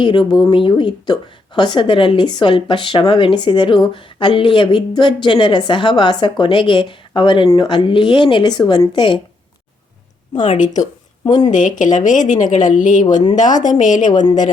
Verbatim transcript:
ನೀರು ಭೂಮಿಯೂ ಇತ್ತು. ಹೊಸದರಲ್ಲಿ ಸ್ವಲ್ಪ ಶ್ರಮವೆನಿಸಿದರೂ ಅಲ್ಲಿಯ ವಿದ್ವಜ್ಜನರ ಸಹವಾಸ ಕೊನೆಗೆ ಅವರನ್ನು ಅಲ್ಲಿಯೇ ನೆಲೆಸುವಂತೆ ಮಾಡಿತು. ಮುಂದೆ ಕೆಲವೇ ದಿನಗಳಲ್ಲಿ ಒಂದಾದ ಮೇಲೆ ಒಂದರ